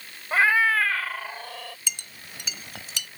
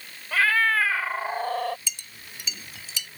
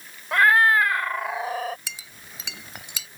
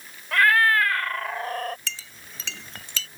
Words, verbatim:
(no speech)